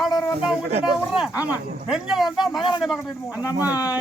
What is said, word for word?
வந்தா உங்களுக்கு நான் விடுறேன். ஆமா, பெண்கள் வந்தா மகாராணி பக்கத்து போவோம்.